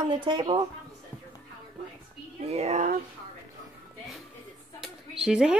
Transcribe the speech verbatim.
On the table? Yeah. She's a